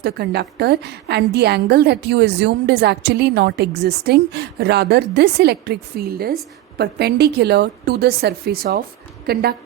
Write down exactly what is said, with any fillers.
the conductor, and the angle that you assumed is actually not existing. Rather, this electric field is perpendicular to the surface of conductor.